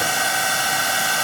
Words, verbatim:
(no speech)